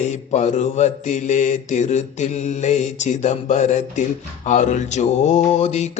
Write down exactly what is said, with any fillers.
பருவத்திலே திருத்தில்லை சிதம்பரத்தில் அருள் ஜோதி